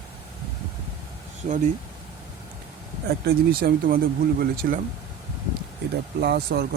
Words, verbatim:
sorry, একটা জিনিস আমি তোমাদের ভুল বলেছিলাম, এটা প্লাস